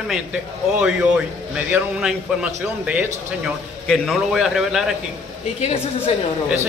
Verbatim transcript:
Hoy, hoy, me dieron una información de ese señor que no lo voy a revelar aquí. ¿Y quién es ese señor, Robert? Ese